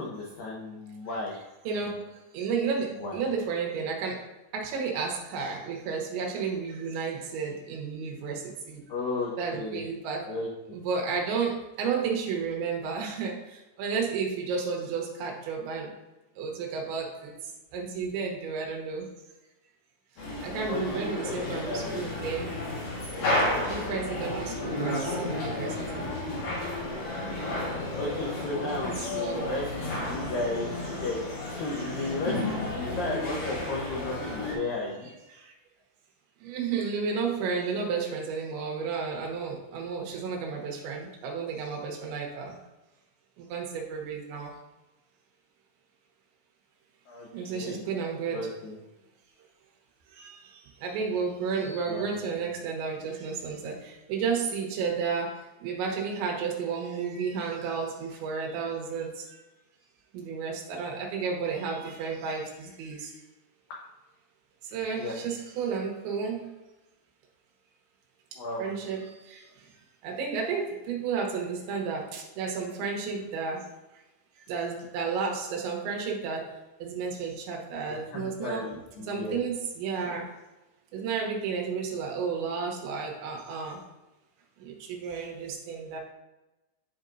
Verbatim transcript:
understand why. You know, you know, you know, the, you Why? know the funny thing. I can actually ask her because we actually reunited in university. That's Okay. really bad. Okay. But I don't, I don't think she remember. Unless if you just want to just catch up and we'll talk about it. Until then, though, I don't know. I can't remember when we same primary school. Then different secondary school, this university. Okay, so now let's there is there. So in the university, is that ever possible to share I D? Mhm, we're not friends. We're not best friends anymore. We don't. I don't. I'm not. She's not like my best friend. I don't think I'm my best friend either. We can't separate now. You say she's Okay. good. I'm good. Okay. I think we're grown. We're grown to an extent that we just know something. We just see each other. We've actually had just the one movie hangouts before. That was it. The rest, I don't. I think everybody have different vibes these days. So Yeah. she's cool. I'm cool. Wow. Friendship. I think. I think people have to understand that there's some friendship that that that lasts. There's some friendship that is meant for each other. No, it's Temporary. not. Some Yes. things, yeah. It's not everything that's really like oh last like uh uh your children this thing that